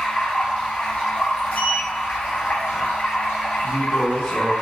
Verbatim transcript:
Dito, so